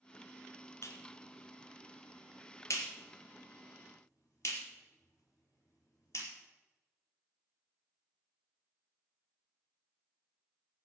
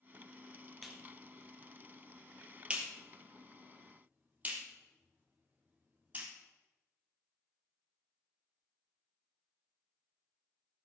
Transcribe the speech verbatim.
(no speech)